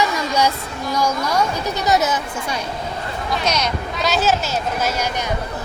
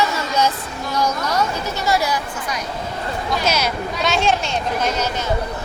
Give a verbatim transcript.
enam belas nol nol itu kita udah selesai. Oke, terakhir nih pertanyaannya.